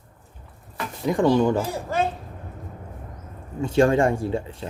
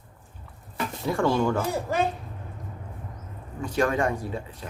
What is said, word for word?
อันนี้ขนมหนูเหรอมันเคี้ยวไม่ได้จริงๆด้วยแส